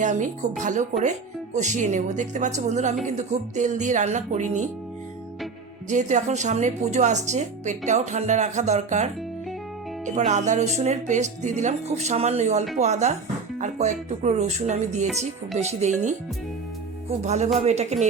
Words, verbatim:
আমি খুব ভালো করে কষিয়ে নেব। দেখতে পাচ্ছ বন্ধুরা, আমি কিন্তু খুব তেল দিয়ে রান্না করিনি, যেহেতু এখন সামনে পুজো আসছে, পেটটাও ঠান্ডা রাখা দরকার। এবার আদা রসুনের পেস্ট দিয়ে দিলাম, খুব সামান্যই, অল্প আদা আর কয়েক টুকরো রসুন আমি দিয়েছি, খুব বেশি দেইনি। খুব ভালোভাবে এটাকে